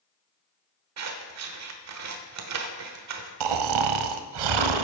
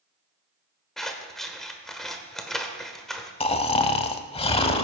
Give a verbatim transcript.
(no speech)